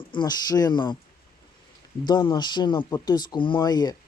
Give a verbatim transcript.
Дана шина. Дана шина по тиску має